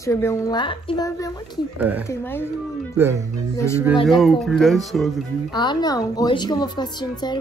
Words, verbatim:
Você vai ver um lá e vai ver um aqui. É. Tem mais um. É, mas você vai ver o que me dá sono, viu? Ah, não. Hoje que eu vou ficar assistindo série.